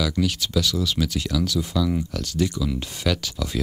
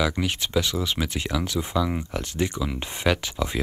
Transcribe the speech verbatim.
nichts Besseres mit sich anzufangen, als dick und fett auf